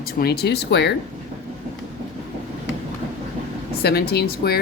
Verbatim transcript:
twenty-two squared, seventeen squared